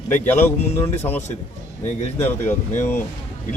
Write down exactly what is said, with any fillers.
అంటే గెలవక ముందు నుండి సమస్య ఇది, మేము గెలిచిన తర్వాత కాదు. మేము